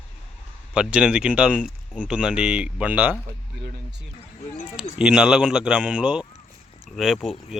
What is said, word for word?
పద్దెనిమిది క్వింటాల్ ఉంటుందండి ఈ బండ. ఈ నల్లగుంట్ల గ్రామంలో రేపు